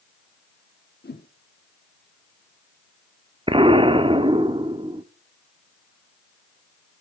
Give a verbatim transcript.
(no speech)